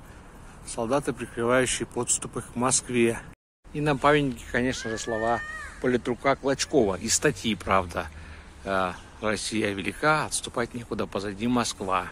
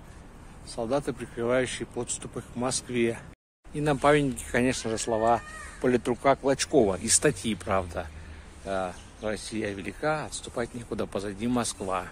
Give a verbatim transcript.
Солдаты, прикрывающие подступы к Москве. И на памятнике, конечно же, слова политрука Клочкова. И статьи, правда. Россия велика, отступать некуда, позади Москва.